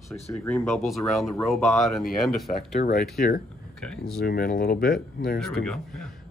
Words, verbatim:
So you see the green bubbles around the robot and the end effector right here. Okay. Zoom in a little bit. And there's there we the, go. Yeah.